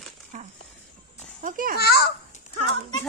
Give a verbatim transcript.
हाँ हो क्या?